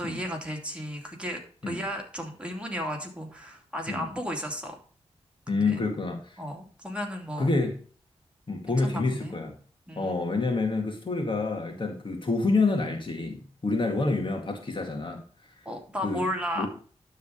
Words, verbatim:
이해가 될지 그게 음, 의아 좀 의문이어가지고 아직 안 음, 보고 있었어. 음, 근데 그러니까 어 보면은 뭐 그게 음, 보면 괜찮나 재밌을 보네. 거야. 어, 음, 왜냐면은 그 스토리가 일단 그 조훈현은 알지. 우리나라에 워낙 유명한 바둑 기사잖아. 어 나 그 몰라.